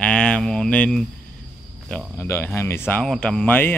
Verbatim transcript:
à nên rồi, đợi hai mươi sáu con trăm mấy